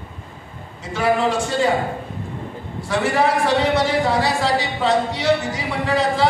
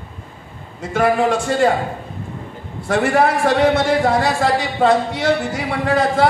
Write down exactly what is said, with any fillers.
मित्रांनो लक्ष द्या, संविधान सभेमध्ये जाण्यासाठी प्रांतीय विधिमंडळाचा